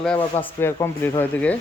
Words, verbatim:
আবার পাঁচ player complete হয় থেকে